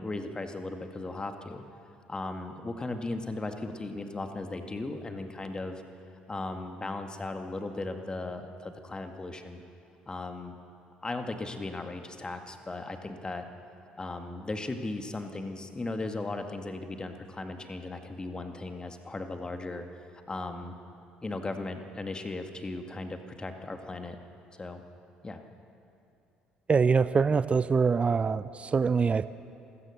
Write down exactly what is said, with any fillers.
raise the prices a little bit because they'll have to. Um, we'll kind of de-incentivize people to eat meat as often as they do, and then kind of um, balance out a little bit of the, the, the climate pollution. Um, I don't think it should be an outrageous tax, but I think that um, there should be some things, you know, there's a lot of things that need to be done for climate change, and that can be one thing as part of a larger, um, you know, government initiative to kind of protect our planet. So, yeah. Yeah, you know, fair enough. Those were uh, certainly, I